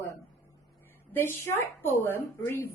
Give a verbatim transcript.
This short poem reveals